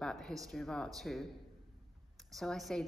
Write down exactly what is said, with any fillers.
about the history of art too. So I say